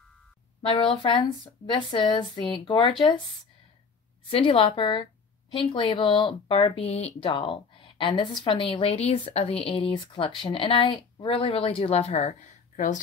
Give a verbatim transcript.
My royal friends, this is the gorgeous Cyndi Lauper Pink Label Barbie doll. And this is from the Ladies of the eighties collection. And I really, really do love her. Girls